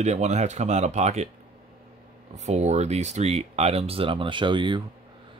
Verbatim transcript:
We didn't want to have to come out of pocket for these three items that I'm going to show you.